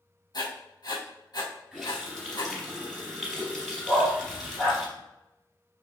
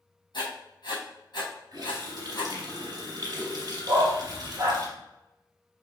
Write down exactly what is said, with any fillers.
(no speech)